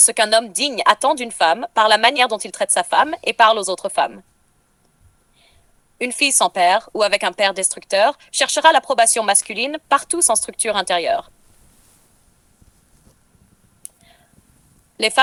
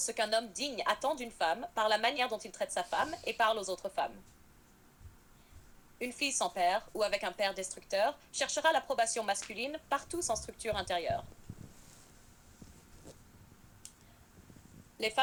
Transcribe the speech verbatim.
ce qu'un homme digne attend d'une femme par la manière dont il traite sa femme et parle aux autres femmes. Une fille sans père ou avec un père destructeur cherchera l'approbation masculine partout sans structure intérieure.